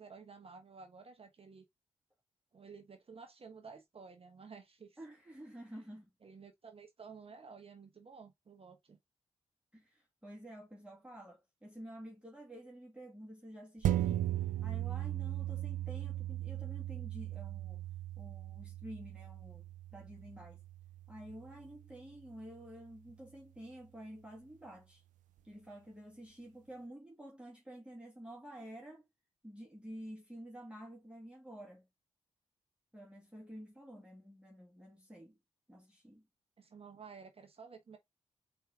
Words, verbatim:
heróis da Marvel agora, já que ele. Ele meio que tu não assistiu, não vou dar spoiler, mas ele meio que também se torna um herói, e é muito bom o Loki. Pois é, o pessoal fala. Esse meu amigo, toda vez ele me pergunta se eu já assisti. Aí eu, ai não, eu tô sem tempo. Eu também não tenho de, o, o stream, né, o da Disney mais. Aí eu, ai não tenho, eu, eu não tô sem tempo. Aí ele quase me bate. Ele fala que eu devo assistir porque é muito importante para entender essa nova era de, de filmes da Marvel que vai vir agora. Pelo menos foi o que ele me falou, né? Não, não, não, não sei, não assisti. Essa nova era, quero só ver como é.